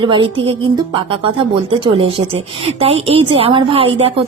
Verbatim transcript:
বাড়ি থেকে কিন্তু পাকা কথা বলতে চলে এসেছে। তাই এই যে আমার ভাই দেখো